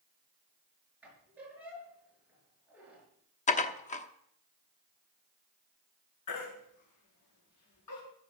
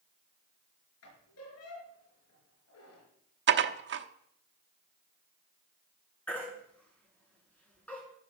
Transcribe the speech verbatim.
(no speech)